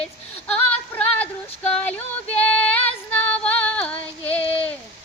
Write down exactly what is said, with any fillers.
Ах, подружка любезного,